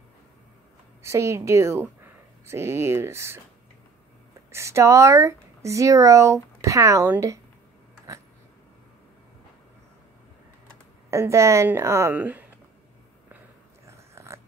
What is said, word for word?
So you do, so you use star zero pound, and then um,